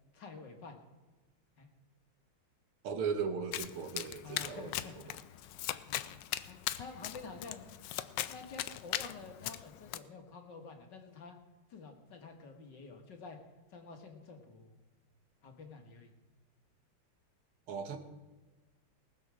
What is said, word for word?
蔡伟范。哦，对对对，我有听过，对对对。他旁边好像那间我忘了他本身有没有康肉饭的，但是他至少在他隔壁也有，就在彰化县政府旁边那里而已。哦，他